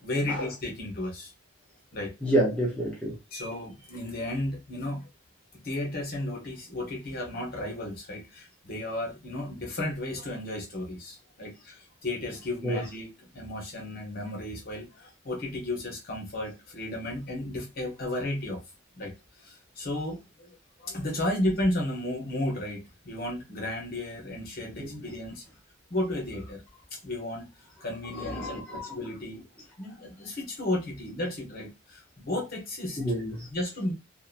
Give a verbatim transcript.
where it is taking to us, right? Yeah, definitely. So in the end, you know, theaters and O T O T T are not rivals, right? They are, you know, different ways to enjoy stories, right? Theaters give Yeah. magic, emotion, and memories, while O T T gives us comfort, freedom, and, and dif- a, a variety of, right? So the choice depends on the mo- mood, right? We want grandeur and shared experience, go to a theater. We want convenience and flexibility, switch to O T T. That's it, right? Both exist Yes. just to